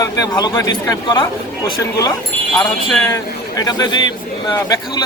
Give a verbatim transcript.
ভালো করে ডিসক্রাইব করা কোশ্চেনগুলো আর হচ্ছে এটাতে যে ব্যাখ্যাগুলো